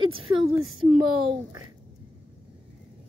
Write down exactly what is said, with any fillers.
It's filled with smoke.